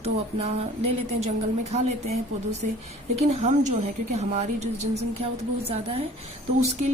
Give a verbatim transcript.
तो अपना ले लेते हैं, जंगल में खा लेते हैं पौधों से। लेकिन हम जो है, क्योंकि हमारी जो जनसंख्या वो तो बहुत ज्यादा है, तो उसके